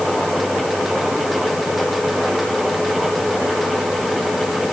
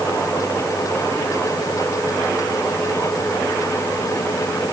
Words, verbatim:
(no speech)